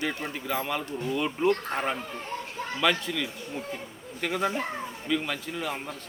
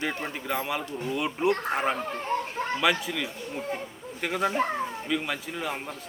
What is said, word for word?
ఉండేటువంటి గ్రామాలకు రోడ్లు, కరెంటు, మంచినీరు ముఖ్యం. అంతే కదండి. మీకు మంచినీళ్ళు అందరూ